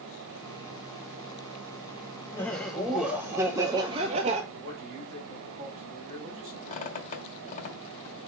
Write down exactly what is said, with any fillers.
What do you think of the Hawks? Would you say?